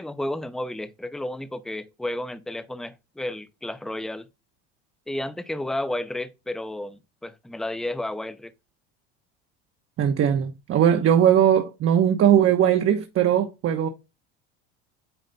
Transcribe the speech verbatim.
Los juegos de móviles, creo que lo único que juego en el teléfono es el Clash Royale. Y antes que jugaba Wild Rift, pero pues me la di de jugar Wild Rift. Entiendo. No, bueno, yo juego, no nunca jugué Wild Rift, pero juego